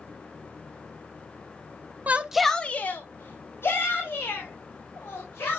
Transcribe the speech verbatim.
We'll kill you! Get out here! We'll kill